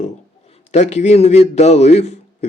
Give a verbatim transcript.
Так він віддалив